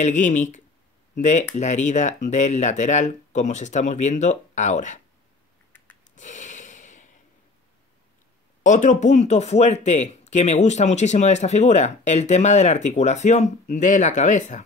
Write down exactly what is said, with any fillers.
el gimmick de la herida del lateral, como os estamos viendo ahora. Otro punto fuerte que me gusta muchísimo de esta figura, el tema de la articulación de la cabeza.